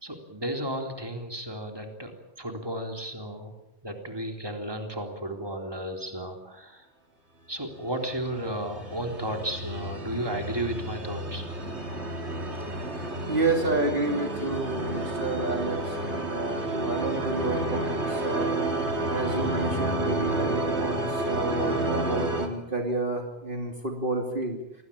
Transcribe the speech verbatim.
So there's all things uh, that uh, footballs uh, that we can learn from footballers. Uh, so what's your uh, own thoughts? Uh, do you agree with my thoughts? Yes, I agree with you, mister Alex. I don't know your comments. Uh, as you mentioned, many other points uh, about the career in football field.